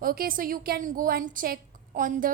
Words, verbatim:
Okay, so you can go and check on the